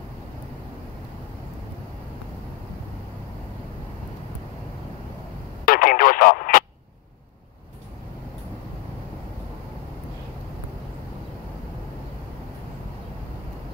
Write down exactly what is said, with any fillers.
fifteen door stop.